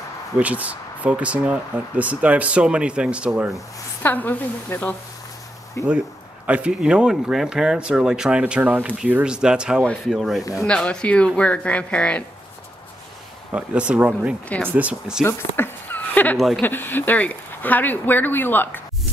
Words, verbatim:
which it's focusing on. Uh, this I have so many things to learn. Stop moving the middle. Look at, I feel, you know when grandparents are like trying to turn on computers? That's how I feel right now. No, if you were a grandparent. Oh, that's the wrong ring. Damn. It's this one. It's Oops. Like, there we go. How do? Where do we look?